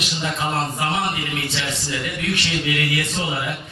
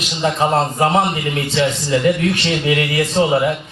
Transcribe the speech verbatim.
dışında kalan zaman dilimi içerisinde de Büyükşehir Belediyesi olarak